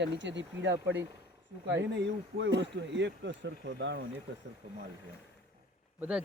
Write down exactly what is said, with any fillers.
નીચેથી પીડા પડી શું કાંઈ નહીં, એવું કોઈ વસ્તુ એક જ સરખો દાણો ને એક જ સરખો માલ છે બધા